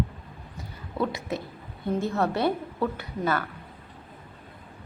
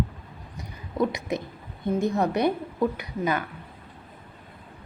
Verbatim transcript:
উঠতে হিন্দি হবে উঠনা।